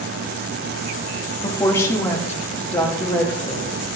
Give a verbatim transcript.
before she went to Doctor Redfield.